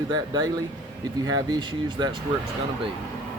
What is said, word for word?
Do that daily. If you have issues, that's where it's going to be.